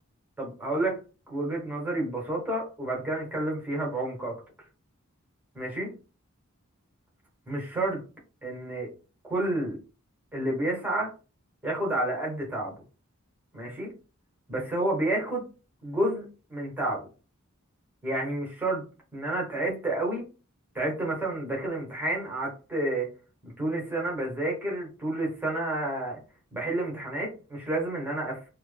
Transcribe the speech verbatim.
طب هقول لك وجهة نظري ببساطة، وبعد كده نتكلم فيها بعمق أكتر. ماشي. مش شرط إن كل اللي بيسعى ياخد على قد تعبه. ماشي. بس هو بياخد جزء من تعبه. يعني مش شرط إن أنا تعبت قوي، تعبت مثلا داخل امتحان، قعدت طول السنة بذاكر، طول السنة بحل امتحانات، مش لازم إن أنا أقفل.